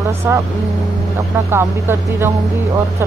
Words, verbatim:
थोड़ा सा अपना काम भी करती रहूँगी और